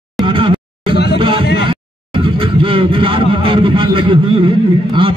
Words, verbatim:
जो चार प्रकार दुकान लगी हुई है आप